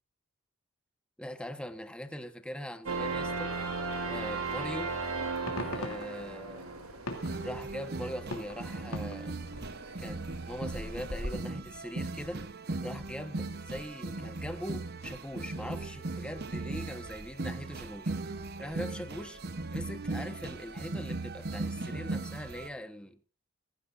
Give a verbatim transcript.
لا انت عارف، أنا من الحاجات اللي فاكرها عن زمان يا اسطى، آه ماريو، آه راح جاب ماريو اخويا، راح آه كان ماما سايباه تقريبا ناحية السرير كده، راح جاب زي كان جنبه شاكوش، معرفش بجد ليه كانوا سايبين ناحيته شاكوش، راح جاب شاكوش، مسك عارف ال- الحيطة اللي بتبقى بتاعت السرير نفسها اللي هي